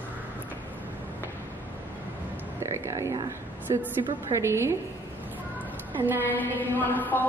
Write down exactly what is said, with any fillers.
There we go, yeah. So it's super pretty. And then if you want to follow